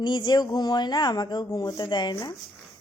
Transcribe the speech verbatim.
নিজেও ঘুমোয় না, আমাকেও ঘুমোতে দেয় না।